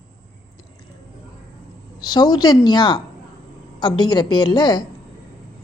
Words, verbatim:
சௌஜன்யா அப்படிங்கிற பேரில்